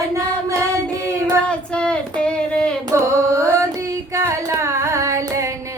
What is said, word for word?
जन्म दिवस तेरे बोधी का लालन